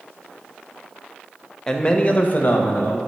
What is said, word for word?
and many other phenomena